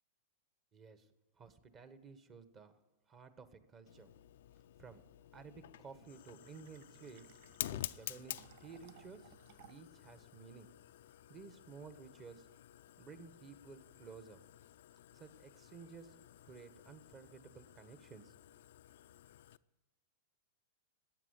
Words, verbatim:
Yes, hospitality shows the heart of a culture. From Arabic coffee to Indian sweets to Japanese tea rituals, each has meaning. These small rituals bring people closer. Such exchanges create unforgettable connections.